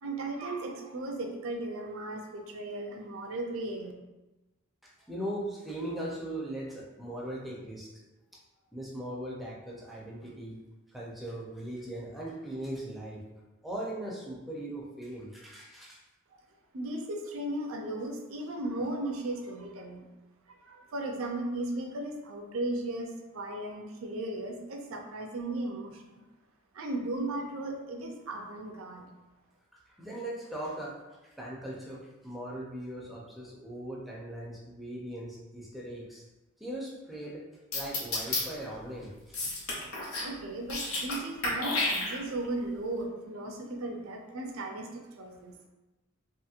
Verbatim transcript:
And Titans explores ethical dilemmas, betrayal, and moral gray area. You know, streaming also lets Marvel take risks. Miss Marvel tackles identity, culture, religion, and teenage life, all in a superhero film. D C streaming allows even more niche storytelling. For example, Peacemaker is outrageous, violent, hilarious, and surprisingly emotional. And Doom Patrol, it is avant-garde. Then let's talk uh, fan culture. Marvel viewers obsess over timelines, variants, Easter eggs. Theories spread like wildfire online. Okay, but D C fans obsess over lore, philosophical depth, and stylistic choices.